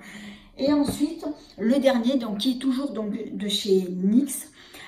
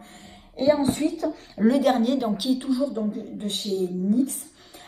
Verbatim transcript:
Et ensuite, le dernier, donc qui est toujours donc de chez N Y X,